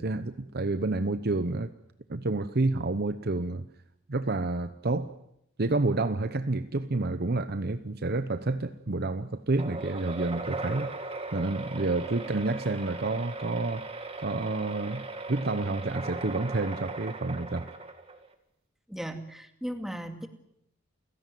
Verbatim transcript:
Tại vì bên này môi trường á, nói chung là khí hậu môi trường rất là tốt. Chỉ có mùa đông là hơi khắc nghiệt chút, nhưng mà cũng là anh ấy cũng sẽ rất là thích á. Mùa đông có tuyết này kia giờ giờ mình chưa thấy, nên anh giờ cứ cân nhắc xem là có có có huyết tông hay không thì anh sẽ tư vấn thêm cho cái phần này cho. Dạ, nhưng mà